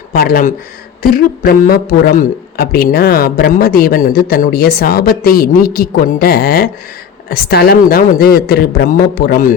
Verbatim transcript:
பாடலாம். திரு பிரம்மபுரம் அப்படின்னா பிரம்மதேவன் வந்து தன்னுடைய சாபத்தை நீக்கி கொண்ட ஸ்தலம் தான் வந்து திரு பிரம்மபுரம்.